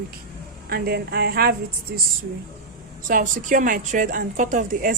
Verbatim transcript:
and then I have it this way. So I'll secure my thread and cut off the